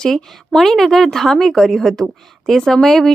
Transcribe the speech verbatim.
મણિનગર ધામે કર્યું હતું। તે સમયે